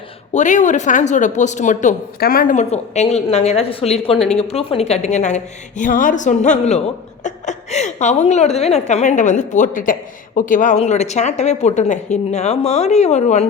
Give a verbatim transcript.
ஒரே ஒரு ஃபேன்ஸோட போஸ்ட் மட்டும் கமெண்ட் மட்டும் எங்களுக்கு நாங்கள் ஏதாச்சும் சொல்லியிருக்கோன்னு நீங்கள் ப்ரூவ் பண்ணி காட்டுங்க. நாங்கள் யார் சொன்னாங்களோ அவங்களோடதுவே நான் கமெண்டை வந்து போட்டுட்டேன். ஓகேவா, அவங்களோட சேட்டவே போட்டிருந்தேன். என்ன மாதிரி ஒரு ஒன்